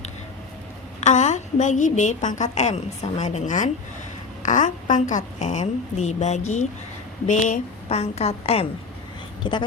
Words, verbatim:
A bagi B pangkat M sama dengan A pangkat M dibagi B pangkat M. Kita